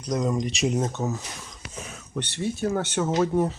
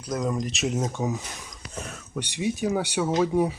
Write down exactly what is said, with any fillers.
Лічильником у світі на сьогодні.